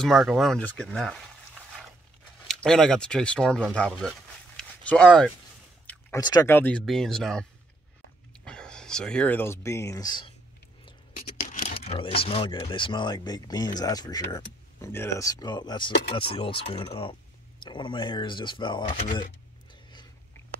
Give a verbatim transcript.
Mark alone just getting that. And I got the Chase Storms on top of it. So, all right, let's check out these beans now. So here are those beans. Oh, they smell good. They smell like baked beans, that's for sure. Get us. Oh, that's the, that's the old spoon. Oh, one of my hairs just fell off of it.